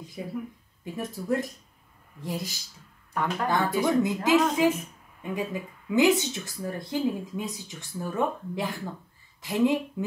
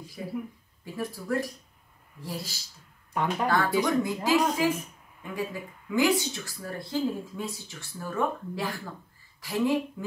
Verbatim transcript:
Бид нэр зүгээр л ярина шүү дээ. Дандаа зүгээр мэдээлэл ингээд нэг мессеж өгснөөрөө хин нэгэнд мессеж өгснөөрөө яах нь таны